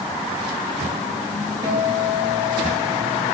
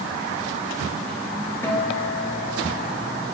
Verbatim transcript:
(no speech)